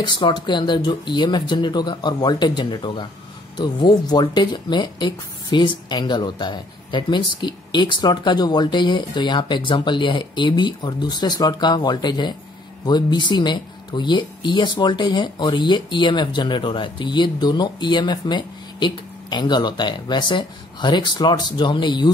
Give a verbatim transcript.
Slot के अंदर जो ईएमएफ जनरेट होगा और वोल्टेज जनरेट होगा, तो वो वोल्टेज में एक फेज एंगल होता है। दैट मीन्स कि एक स्लॉट का जो वोल्टेज है, जो यहाँ पे एग्जांपल लिया है ए बी, और दूसरे स्लॉट का वोल्टेज है वो है बीसी में, तो ये ईएस वोल्टेज है और ये ईएमएफ जनरेट हो रहा है, तो ये दोनों ईएमएफ में एक एंगल होता है। वैसे हर एक स्लॉट्स जो हमने यूज